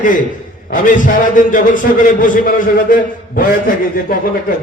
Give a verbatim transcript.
আমি সারাদিন যখন সকালে বসে মানুষের সাথে ভয়ে থাকি যে কখন একটা